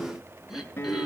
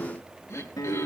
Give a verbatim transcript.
(no speech)